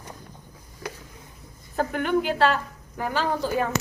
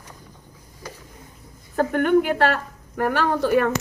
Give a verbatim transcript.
Sebelum kita, memang untuk yang